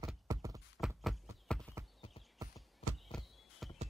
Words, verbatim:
(no speech)